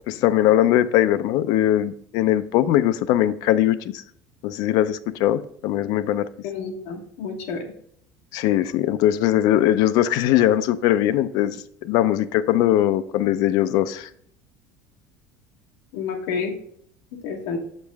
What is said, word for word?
Pues también hablando de Tyler, ¿no? Eh, en el pop me gusta también Kali Uchis. No sé si la has escuchado, también es muy buen artista. Bonito, muy chévere. Sí, sí, entonces pues es- ellos dos que se llevan súper bien, entonces la música cuando, cuando es de ellos dos. Ok, interesante.